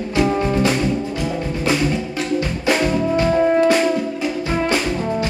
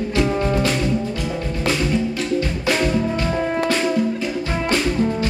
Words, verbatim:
(no speech)